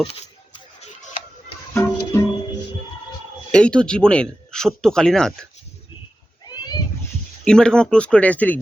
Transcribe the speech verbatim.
এই তো জীবনের সত্য কালীনাথ। ইনভার্টার কমা ক্লোজ করে ড্যাশ দিয়ে